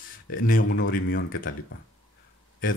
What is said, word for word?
νεογνωριμιών κτλ.